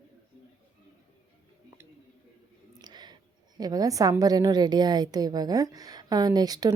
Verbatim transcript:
ಇವಾಗ ಸಾಂಬಾರೇನೋ ರೆಡಿ ಆಯಿತು. ಇವಾಗ ನೆಕ್ಸ್ಟು